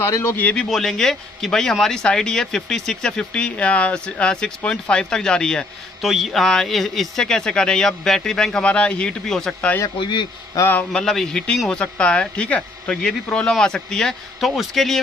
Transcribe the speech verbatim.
सारे लोग ये भी बोलेंगे कि भाई हमारी साइड ये छप्पन या छप्पन पॉइंट फाइव तक जा रही है, तो इससे कैसे करें, या बैटरी बैंक हमारा हीट भी हो सकता है, या कोई भी मतलब हीटिंग हो सकता है, ठीक है, तो ये भी प्रॉब्लम आ सकती है। तो उसके लिए